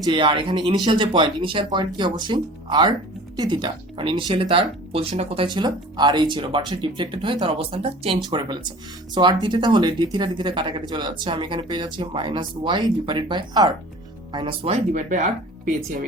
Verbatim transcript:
যে আর এখানে ইনিশিয়াল যে পয়েন্ট, ইনিশিয়াল পয়েন্ট কি অবশ্যই আর টি থিটা, কারণ ইনিশিয়ালি তার পজিশনটা কোথায় ছিল, আর এই ছিল, বাট সে ডিফ্লেক্টেড হয়ে তার অবস্থানটা চেঞ্জ করে ফেলেছে। সো আর ডি থিটা হলে ডি থিটা ডি থিটা কাটাকাটি চলে যাচ্ছে, আমি এখানে পেয়ে যাচ্ছি minus Y divided by R, minus Y divide by আর পেয়েছি আমি।